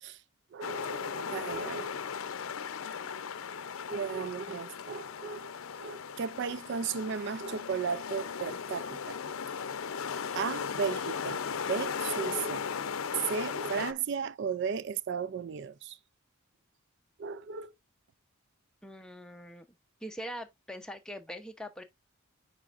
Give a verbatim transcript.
Veamos esta. ¿Qué país consume más chocolate per cápita? A. Bélgica, B. Suiza, C. Francia o D. Estados Unidos. Mm, quisiera pensar que Bélgica, por-